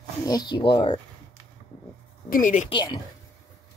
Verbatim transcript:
Yes, you are. Give me the skin.